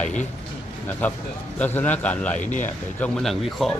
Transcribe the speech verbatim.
ไหลนะครับลักษณะการไหลเนี่ยต้องมานั่งวิเคราะห์